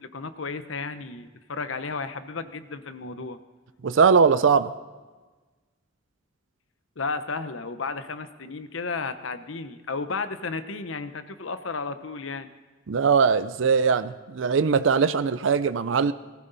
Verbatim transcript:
لقناة كويسة يعني تتفرج عليها وهيحببك جدا في الموضوع. وسهلة ولا صعبة؟ لا سهلة، وبعد خمس سنين كده هتعديني او بعد سنتين يعني انت هتشوف الاثر على طول يعني. ده ازاي يعني؟ العين ما تعلاش عن الحاجب يا معلم.